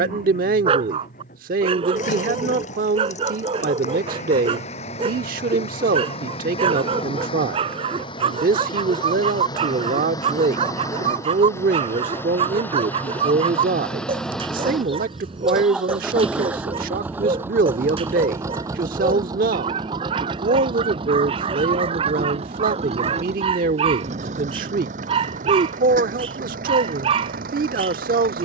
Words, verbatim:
threatened him angrily, saying that if he had not found the thief by the next day he should himself be taken up and tried. On this he was led out to a large lake, and the gold ring was thrown into it before his eyes. The same electric wires on the showcase that shocked Miss Brill the other day shocked yourselves now. The poor little birds lay on the ground flapping and beating their wings, and shrieked, "We poor helpless children! Beat ourselves